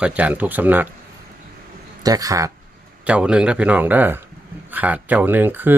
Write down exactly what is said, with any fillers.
อาจารย์ทุกสำนักแต่ขาดเจ้าหนึ่งนะพี่น้องเด้อขาดเจ้าหนึ่งคือ